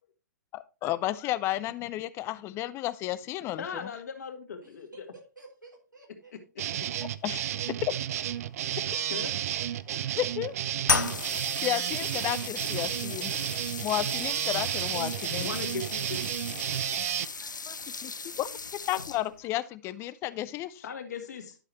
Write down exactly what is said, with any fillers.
Basi ya baina nene yake ah del biga siyasin wala ah dal de malum to siyasin kada kir siyasin muwatinin kada kir muwatinin wala ke wala ke takbar siyasi kebir ta gesis ana gesis